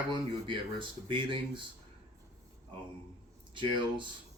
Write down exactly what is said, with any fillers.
You would be at risk of beatings, um, jails,